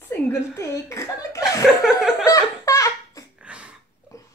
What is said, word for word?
single take.